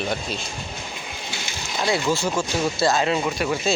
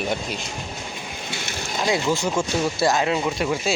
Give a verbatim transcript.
আর কি। আরে গোসল করতে করতে আয়রন করতে করতে